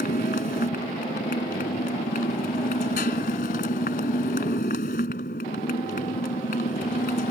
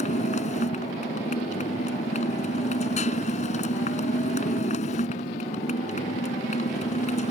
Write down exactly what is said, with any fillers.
(no speech)